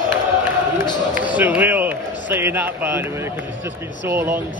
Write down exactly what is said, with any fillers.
Surreal seeing that, by the way, because it's just been so long